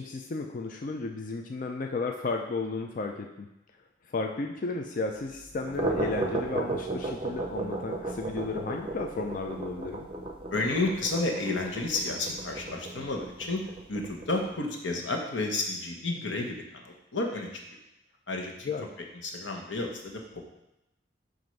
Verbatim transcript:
sistemi konuşulunca bizimkinden ne kadar farklı olduğunu fark ettim. Farklı ülkelerin siyasi sistemlerini eğlenceli ve anlaşılır şekilde anlatan kısa videoları hangi platformlarda bulabilirim? Örneğin kısa ve eğlenceli siyasi karşılaştırmalar için YouTube'da Kurzgesagt ve C G D Grey gibi kanallar öne çıkıyor. Ayrıca TikTok ve Instagram Reels'te de pop.